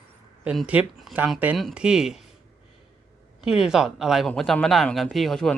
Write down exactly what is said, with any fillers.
เป็นทริปกางเต็นท์ที่ที่รีสอร์ทอะไรผมก็จำไม่ได้เหมือนกันพี่เขาชวน